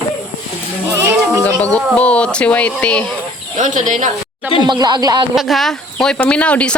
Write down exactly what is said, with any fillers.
Gabagot-bot si Whitey. Yon sa day na. Mo maglaag-laag ha. Hoy, paminaw di sa